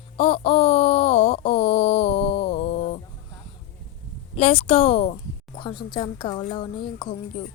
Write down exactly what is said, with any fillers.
Oh oh oh let's go ความทรงจำเก่าเรานะยังคงอยู่